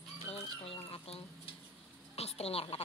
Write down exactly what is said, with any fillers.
cleanse ko yung ating strainer.